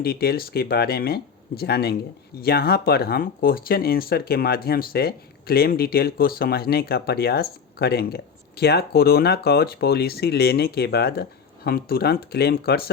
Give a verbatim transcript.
Details के बारे में जानेंगे। यहाँ पर हम क्वेश्चन आंसर के माध्यम से क्लेम डिटेल को समझने का प्रयास करेंगे। क्या कोरोना कवच पॉलिसी लेने के बाद हम तुरंत क्लेम कर सकते